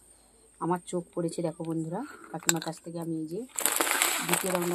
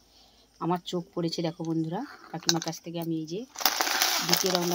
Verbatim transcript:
আমার চোখ পড়েছে দেখো বন্ধুরা, কাকিমার কাছ থেকে আমি এই যে দ্বিতীয় রান্না